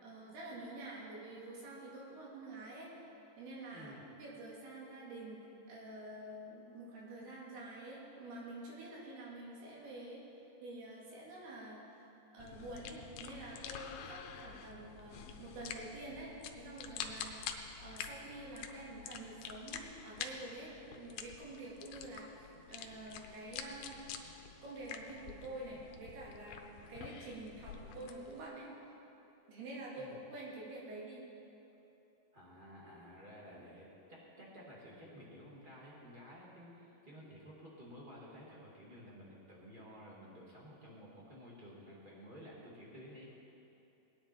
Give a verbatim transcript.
Ờ, rất là nhớ nhà, bởi vì hồi sau thì tôi cũng là con gái ấy. Thế nên là Ừm. việc rời xa gia đình, ờ, một khoảng thời gian dài ấy, mà mình chưa biết là khi nào mình sẽ về ấy, thì, ờ, sẽ rất là, ờ, buồn ấy. Thế nên là tôi khóc khoảng tầm, ờ, một tuần đầu tiên ấy. Thế xong dần dần là, ờ, sau khi làm quen với cả nhịp sống ở đây rồi ấy, ừm, với công việc cũng như là, ờ, cái, a, công việc làm thêm của tôi này, với cả là cái lịch trình học của tôi nó cũng bận ấy. Thế nên là tôi cũng Ừm. quên cái việc đấy đi. À, à, ra là vậy. Chắc chắc chắc là sự khác biệt giữa con trai với con gái á, chứ chứ nói thiệt lúc lúc tôi mới qua tôi thấy, trời ơi, kiểu như là, mình được tự do rồi mình được sống ở trong một một cái môi trường hoàn toàn mới làm, tôi, kiểu, tôi thấy